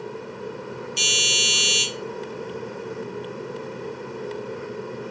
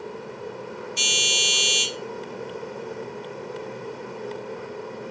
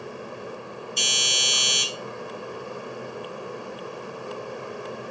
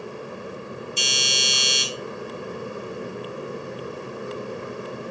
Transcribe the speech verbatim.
(no speech)